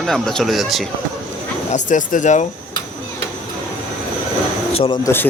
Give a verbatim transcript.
আমরা চলে যাচ্ছি। আস্তে আস্তে যাও। চলন্ত